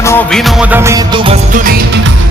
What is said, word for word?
వినోదమేతు వస్తుని